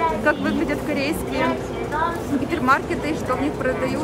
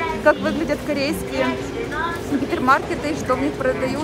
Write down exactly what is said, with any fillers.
как выглядят корейские гипермаркеты, что в них продают.